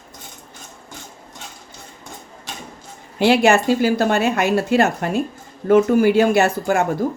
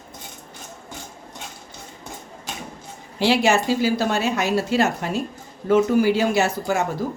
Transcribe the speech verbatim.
અહીંયા ગેસની ફ્લેમ તમારે હાઈ નથી રાખવાની, લો ટુ મીડિયમ ગેસ ઉપર આ બધું